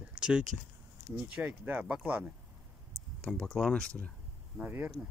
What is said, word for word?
Чайки? Не чайки, да, бакланы. Там бакланы, что ли? Наверное.